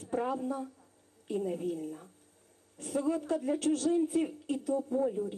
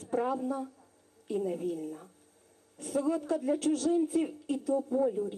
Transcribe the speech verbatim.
справна і невільна. Солодка для чужинців і до болю